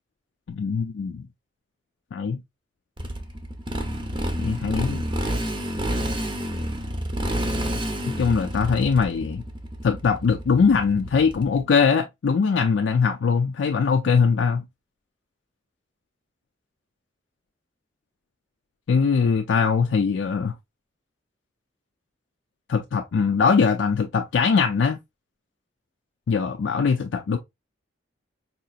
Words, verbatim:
Ừm, hay, hay, hay. Nói chung là tao thấy mày thực tập được đúng ngành thấy cũng ok á, đúng cái ngành mình đang học luôn, thấy vẫn ok hơn tao. Chứ tao thì ờ, thực tập ừ, đó giờ toàn thực tập trái ngành á, giờ bảo đi thực tập đúng